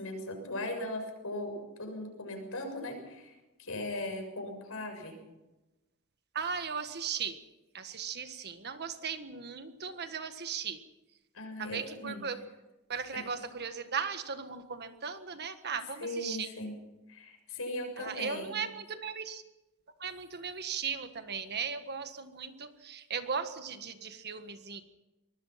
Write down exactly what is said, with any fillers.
acontecimentos atuais, ela ficou todo mundo comentando, né, que é Conclave. Ah, eu assisti. Assisti, sim. Não gostei muito, mas eu assisti. Ah, Acabei que por, por aquele negócio da curiosidade, todo mundo comentando, né? Tá, vamos sim, assistir. Sim, sim, eu também. Ah, eu não é muito meu não é muito meu estilo também, né? Eu gosto muito, eu gosto de, de, de filmes